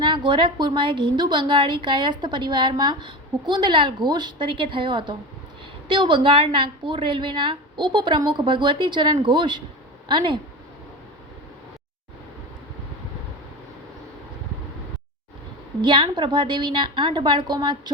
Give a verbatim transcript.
ના ગોરખપુરમાં એક હિન્દુ બંગાળી કાયસ્થ પરિવારમાં મુકુંદલાલ ઘોષ તરીકે થયો હતો. તેઓ બંગાળ નાગપુર રેલવેના ઉપપ્રમુખ ભગવતી ચરણ ઘોષ અને જ્ઞાન પ્રભાદેવીના આઠ બાળકોમાં